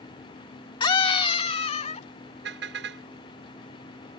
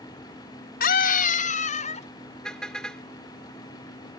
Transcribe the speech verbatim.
(no speech)